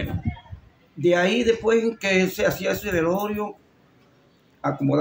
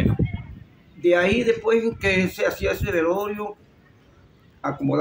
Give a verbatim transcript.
De ahí, después en que se hacía ese velorio, acomodar